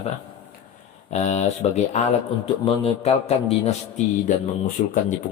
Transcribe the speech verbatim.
apa uh, sebagai alat untuk mengekalkan dinasti dan mengusulkan di